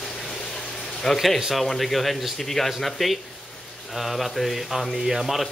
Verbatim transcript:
Okay, so I wanted to go ahead and just give you guys an update uh, about the on the uh, modification.